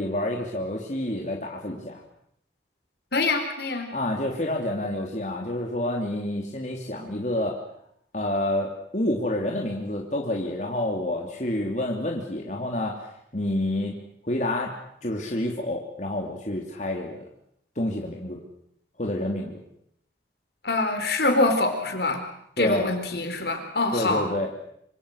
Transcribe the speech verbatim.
玩一个小游戏来打分一下。可以啊，可以啊。啊，就非常简单的游戏啊，就是说你心里想一个呃物或者人的名字都可以，然后我去问问题，然后呢你回答就是是与否，然后我去猜这个东西的名字或者人名字。呃，是或否是吧？这种问对题是吧？哦，对对好。对，